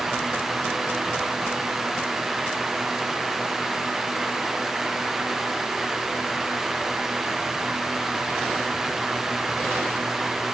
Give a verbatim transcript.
(no speech)